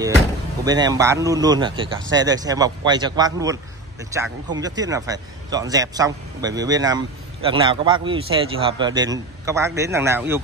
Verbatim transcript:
của bên em bán luôn luôn là kể cả xe đây xe mộc quay cho các bác luôn. Tình trạng cũng không nhất thiết là phải dọn dẹp xong, bởi vì bên làm đằng nào các bác ví dụ xe trường hợp đền các bác đến đằng nào yêu